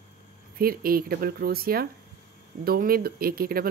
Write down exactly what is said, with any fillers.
फिर एक double crochet, दो में एक एक डबल